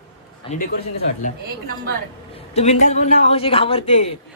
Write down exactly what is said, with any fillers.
आणि डेकोरेशन कसं वाटलं? एक नंबर. तू बिंदास बोल ना, मावशी घाबरते.